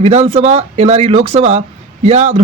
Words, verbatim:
विधानसभा येणारी लोकसभा या